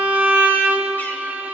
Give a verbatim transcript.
(no speech)